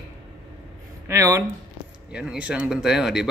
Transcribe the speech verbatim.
Ngayon, yan ang isang bantay, di ba?